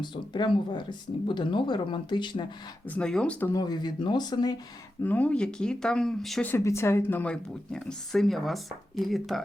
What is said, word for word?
От прямо у вересні буде нове романтичне знайомство, нові відносини, ну, які там щось обіцяють на майбутнє. З цим я вас і вітаю.